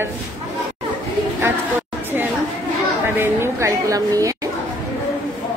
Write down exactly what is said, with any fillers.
কাজ করছেন তাদের নিউ কারিকুলাম নিয়ে।